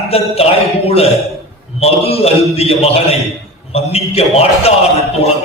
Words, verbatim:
அந்த தாய் கூட மது அருந்திய மகனை மன்னிக்க மாட்டார் தோழர்.